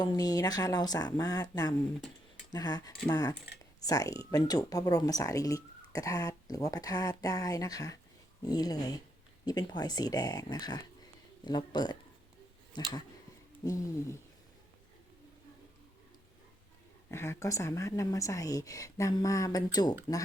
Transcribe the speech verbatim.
ตรงนี้นะคะเราสามารถนำนะคะมาใส่บรรจุพระบรมสารีริกธาตุหรือว่าพระธาตุได้นะคะนี่เลยนี่เป็นพลอยสีแดงนะคะเราเปิดนะคะนี่นะคะก็สามารถนำมาใส่นำมาบรรจุนะคะ